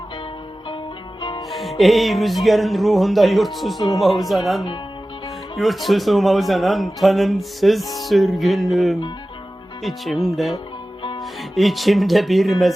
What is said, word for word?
Ey rüzgarın ruhunda yurtsuzluğuma uzanan, yurtsuzluğuma uzanan tanımsız sürgünlüğüm, içimde, içimde bir mezar.